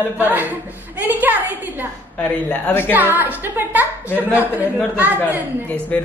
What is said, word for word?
എനിക്കറിയത്തില്ല, അറിയില്ല. അതൊക്കെ ഇഷ്ടപ്പെട്ട